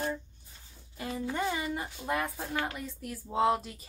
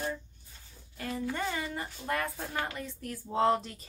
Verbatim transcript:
And then, last but not least, these wall decals.